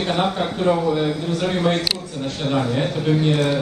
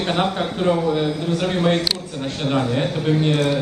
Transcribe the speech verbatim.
Kanapka, którą gdybym zrobił mojej córce na śniadanie, to by mnie